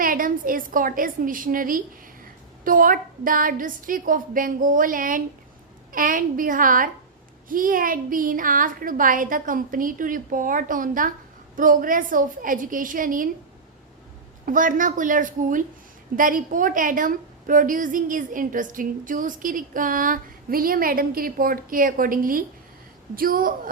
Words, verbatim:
Adams, a Scottish missionary, taught the district of Bengal and, and Bihar. He had been asked by the company to report on the progress of education in vernacular school. The report Adam producing is interesting. जो उसकी William Adam की report के accordingly जो